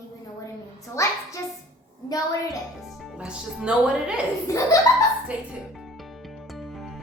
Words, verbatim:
even know what it means. So let's just know what it is. Let's just know what it is. Stay tuned.